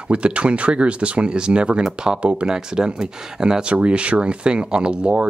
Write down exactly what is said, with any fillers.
With the twin triggers, this one is never going to pop open accidentally, and that's a reassuring thing on a large